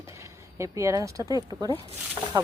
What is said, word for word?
এই পেয়ারা গাছটাতে একটু করে খাবো।